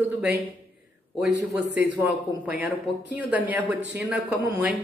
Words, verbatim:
Tudo bem? Hoje vocês vão acompanhar um pouquinho da minha rotina com a mamãe